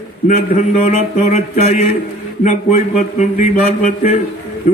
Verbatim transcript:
न धन दौलत औरत चाहिए, न कोई बदतमीजी बाल बच्चे।